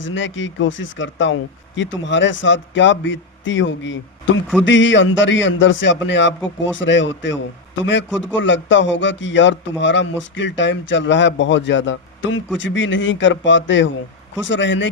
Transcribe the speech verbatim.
समझने की कोशिश करता हूँ कि तुम्हारे साथ क्या बीतती होगी। तुम खुद ही अंदर ही अंदर से अपने आप को कोस रहे होते हो। तुम्हें खुद को लगता होगा कि यार तुम्हारा मुश्किल टाइम चल रहा है बहुत ज़्यादा, तुम कुछ भी नहीं कर पाते हो। खुश रहने